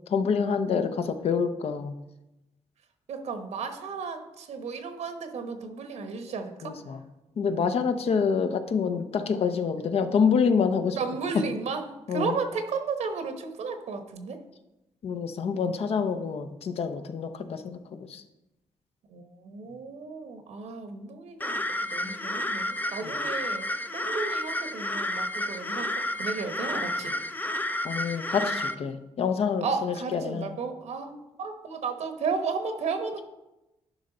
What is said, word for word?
덤블링 하는 데를 가서 배울까? 약간 마샤라츠 뭐 이런 거 하는데 가면 덤블링 알려주지 않을까? 맞아. 근데 마샤라츠 같은 건 딱히 관심 없는데 그냥 덤블링만 하고 싶어. 덤블링만? 어. 그러면 태권도장으로 충분할 것 같은데? 모르겠어. 한번 찾아보고 진짜로 등록할까 생각하고 있어. 오, 아, 운동 얘기하니까 또 너무 좋네. 나중에 덤블링 하게 되면 나 그거 영상 꼭 보내줘야 돼? 알았지? 아니, 가르쳐 줄게. 영상을 어, 보내줄게, 아니라. 가르쳐준다고? 아, 아, 뭐 나도 배워보, 한번 배워보는